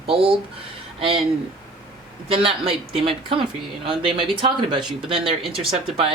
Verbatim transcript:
bold, and then that might, they might be coming for you, you know, they might be talking about you, but then they're intercepted by